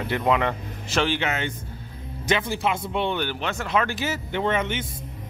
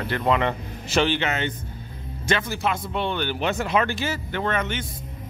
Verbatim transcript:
I did want to show you guys, definitely possible that it wasn't hard to get. There were at least